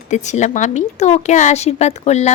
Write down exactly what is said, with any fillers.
ছিলাম আমি, তো ওকে আশীর্বাদ করলাম।